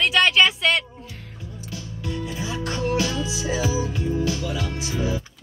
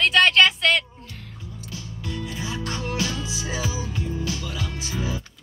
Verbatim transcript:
Digest it.